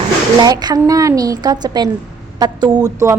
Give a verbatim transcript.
และข้างหน้านี้ก็จะเป็นประตูตัว